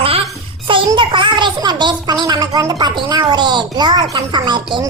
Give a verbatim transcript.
So இந்த கொலாபரேஷனை base பண்ணி நமக்கு வந்து பாத்தீங்கன்னா ஒரு குளோபல் கன்ஃபார்ம் ஆயிருக்கு.